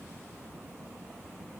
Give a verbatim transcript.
(no speech)